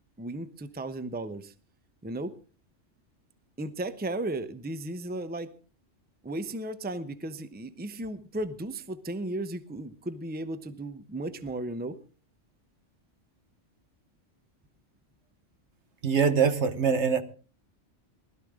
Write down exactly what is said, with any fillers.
win two thousand dollars. You know, in tech area, this is uh, like wasting your time because i- if you produce for ten years, you cou- could be able to do much more. You know. Yeah, definitely, man. And